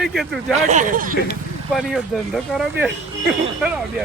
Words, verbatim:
કે તું જા કે પણ એ ધંધો કરો બે કરો બે